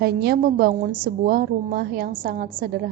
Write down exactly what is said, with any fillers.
hanya membangun sebuah rumah yang sangat sederhana